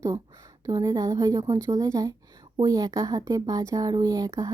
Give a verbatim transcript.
তো তোমাদের দাদাভাই যখন চলে যায় ওই একা হাতে বাজার, ওই একা